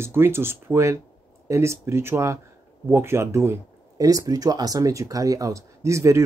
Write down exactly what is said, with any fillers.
is going to spoil any spiritual work you are doing, any spiritual assignment you carry out. This very